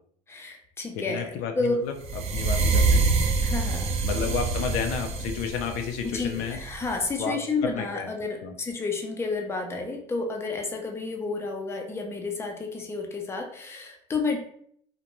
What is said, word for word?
ठीक है, किडनैप की बात नहीं तो मतलब अपनी बात करते हैं। हाँ, हाँ। मतलब वो आप समझ आए ना, सिचुएशन आप इसी जी, सिचुएशन में हैं, हाँ, तो आप सिचुएशन करना बता क्या है? अगर हाँ। सिचुएशन की अगर बात आए, तो अगर ऐसा कभी हो रहा होगा या मेरे साथ या किसी और के साथ, तो मैं